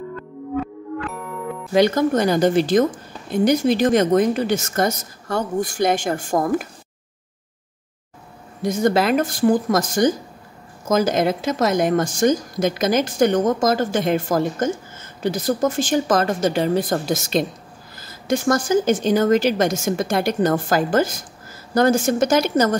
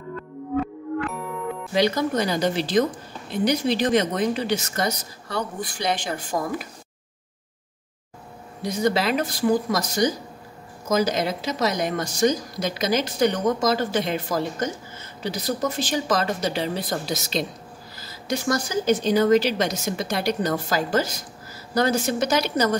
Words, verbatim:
Welcome to another video. In this video we are going to discuss how goose flash are formed. This is a band of smooth muscle called the erector pili muscle that connects the lower part of the hair follicle to the superficial part of the dermis of the skin. This muscle is innervated by the sympathetic nerve fibers. Now when the sympathetic nervous